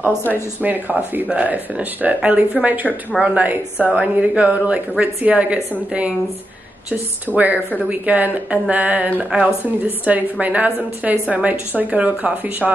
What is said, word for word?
Also, I just made a coffee, but I finished it. I leave for my trip tomorrow night, so I need to go to like Aritzia, get some things just to wear for the weekend. And then I also need to study for my NASM today, so I might just like go to a coffee shop